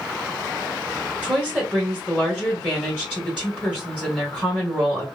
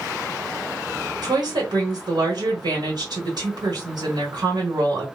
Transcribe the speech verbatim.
Choice that brings the larger advantage to the two persons in their common role of